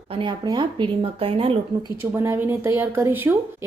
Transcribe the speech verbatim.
અને આપણે આ પીળી મકાઈના લોટનું ખીચું બનાવીને તૈયાર કરીશું।